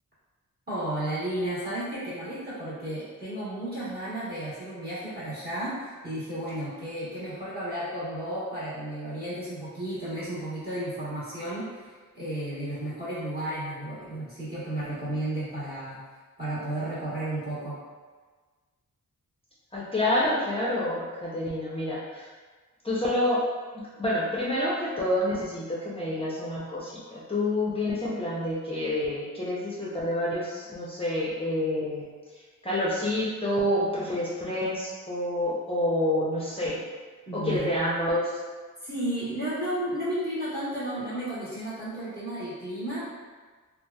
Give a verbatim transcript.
Hola Lina, sabes que te molesto porque tengo muchas ganas de hacer un viaje para allá y dije, bueno, qué, qué mejor que hablar con vos para que me orientes un poquito, me des un poquito de información eh, de los mejores lugares, los, lu- los sitios que me recomiendes para, para poder recorrer un poco. Ah, claro, claro, Caterina, mira, tú solo, bueno, primero que todo necesito que me digas una cosita. Tú vienes en plan de que de- quieres disfrutar de varios, no sé, eh, calorcito, o prefieres fresco, o no sé, o quieres de Bien. ambos. Sí, no, no, no me inclino tanto, no, no me condiciona tanto el tema del clima.